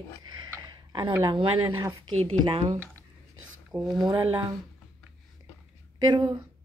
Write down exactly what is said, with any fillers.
ano lang, one and a half K D lang. Diyos ko, mura lang. Pero,